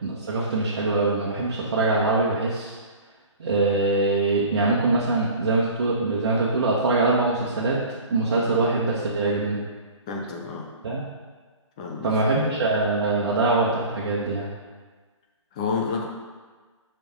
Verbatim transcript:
لأ، ثقافتي مش حلوة أوي، ما باحبش أتفرّج على العربي باحس آآ، يعني ممكن مثلًا زي ما أنت بتقول زي ما أنت بتقول أتفرّج على أربع مسلسلات، مسلسل واحد بس اللي يعجبني. فهمتك آه، فاهم؟ فاهمك. فما باحبش أضيّع وقت في الحاجات دي يعني. هو م أنا ك